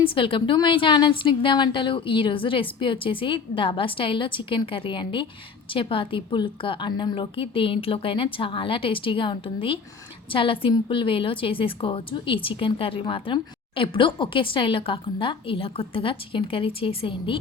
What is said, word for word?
Friends welcome to my channel Snigdha వంటలు. ఈరోజు recipe వచ్చేసి డాబా స్టైల్లో చికెన్ కర్రీ అండి. చపాతీ పుల్క అన్నంలోకి దేంట్లోకైనా చాలా టేస్టీగా ఉంటుంది. చాలా సింపుల్ వేలో చేసేసుకోవచ్చు. ఈ చికెన్ కర్రీ మాత్రం ఎప్పుడూ ఒకే స్టైల్లో కాకుండా ఇలా కొత్తగా చికెన్ కర్రీ చేసేయండి.